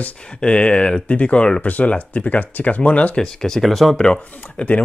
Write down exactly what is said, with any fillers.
eh, el típico, pues eso, las típicas chicas monas, que, que sí que lo son, pero tienen